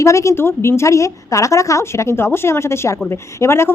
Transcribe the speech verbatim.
কীভাবে কিন্তু ডিম ছাড়িয়ে কারা কারা খাও সেটা কিন্তু অবশ্যই আমার সাথে শেয়ার করবে। এবার দেখো